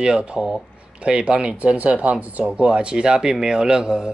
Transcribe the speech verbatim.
只有头可以帮你侦测胖子走过来，其他并没有任何